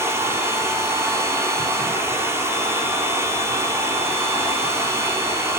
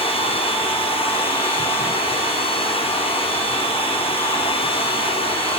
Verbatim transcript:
(no speech)